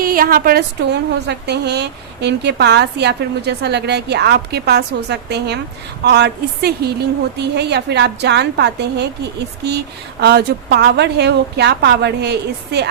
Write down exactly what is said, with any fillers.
यहाँ पर स्टोन हो सकते हैं इनके पास, या फिर मुझे ऐसा लग रहा है कि आपके पास हो सकते हैं, और इससे हीलिंग होती है, या फिर आप जान पाते हैं कि इसकी जो पावर है वो क्या पावर है, इससे